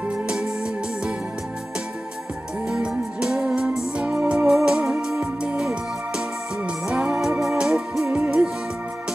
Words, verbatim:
(no speech)